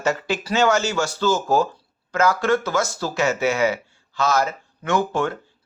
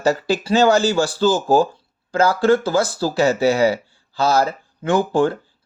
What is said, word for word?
तक टिकने वाली वस्तुओं को प्राकृत वस्तु कहते हैं। हार, नूपुर,